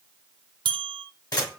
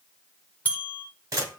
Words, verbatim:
(no speech)